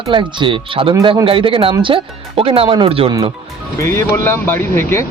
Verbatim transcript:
লাগছে। সাধনদা এখন গাড়ি থেকে নামছে ওকে নামানোর জন্য। বেরিয়ে পড়লাম বাড়ি থেকে।